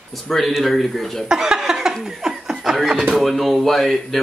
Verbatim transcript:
Miss Birdie did a really great job. I really don't know why they